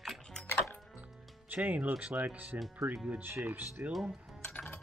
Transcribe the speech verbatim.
Chain looks like it's in pretty good shape still.